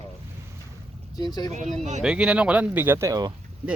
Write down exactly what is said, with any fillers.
Chinchay ko kanina. Beki na nung kalan bigat eh oh.